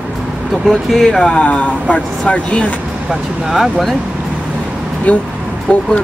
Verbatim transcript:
Então coloquei a parte de sardinha batido na água, né? E um pouco